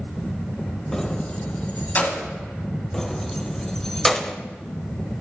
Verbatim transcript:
(no speech)